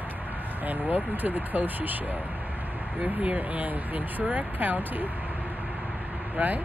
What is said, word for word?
and welcome to the Koshi Show. We're here in Ventura County, right?